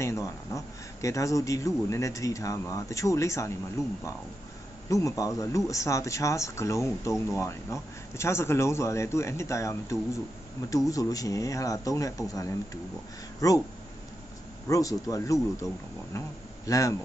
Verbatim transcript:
င်းသွားတာနော်ကဲဒါဆိုဒီလူကိုနည်းနည်းတတိထားမှာတချို့လိပ်စာနေမှာလူမပါဘူးလူမပါဘူးဆိုတော့လူအစားတခြားစကလုံးကိုတုံးသွားတယ်နော်တခြားစကလုံးဆိုတာလေသူ့အနှစ်သာရမတူဘူးဆိုမတူဘူးဆိုလို့ရှိရင်ဟာလာတုံးတဲ့ပုံစံလည်းမတူဘူးပေါ့ road road ဆိုသူကလူလို့တုံးတော့ပေါ့နော်လမ်း